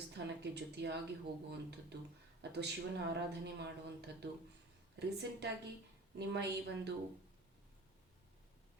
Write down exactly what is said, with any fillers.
ಸ್ಥಾನಕ್ಕೆ ಜೊತೆಯಾಗಿ ಹೋಗುವಂಥದ್ದು ಅಥವಾ ಶಿವನ ಆರಾಧನೆ ಮಾಡುವಂಥದ್ದು. ರೀಸೆಂಟಾಗಿ ನಿಮ್ಮ ಈ ಒಂದು